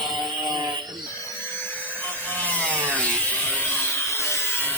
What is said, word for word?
(no speech)